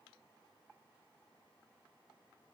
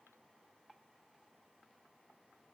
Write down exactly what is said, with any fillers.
(no speech)